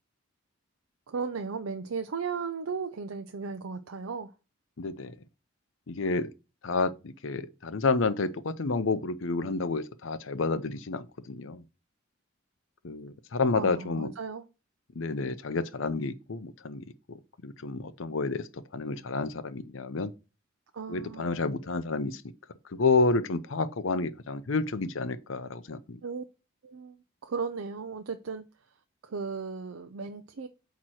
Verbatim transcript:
그렇네요. 멘티의 성향도 굉장히 중요할 것 같아요. 네네. 이게 다 이렇게 다른 사람들한테 똑같은 방법으로 교육을 한다고 해서 다 잘 받아들이진 않거든요. 그 사람마다 아 좀 맞아요. 네네 자기가 잘하는 게 있고 못하는 게 있고 그리고 좀 어떤 거에 대해서 더 반응을 잘하는 사람이 있냐면 왜 또 반응을 아. 잘 못하는 사람이 있으니까 그거를 좀 파악하고 하는 게 가장 효율적이지 않을까라고 생각합니다. 오 그러네요. 어쨌든 그 멘티